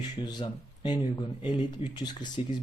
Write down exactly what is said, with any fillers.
beş yüz zam. En uygun elit üç yüz kırk sekiz